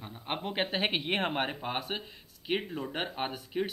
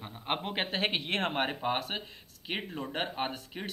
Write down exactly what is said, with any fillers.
अब वो कहता है कि ये हमारे पास स्किड लोडर और स्किड